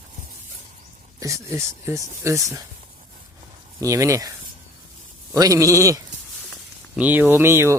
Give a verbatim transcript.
อึสอึสอึสอึสมีไหมเนี่ยโอ้ยมีมีอยู่มีอยู่